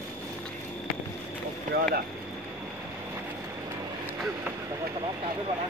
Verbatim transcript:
Rồi là. Tao tao bóc cao cái con đó.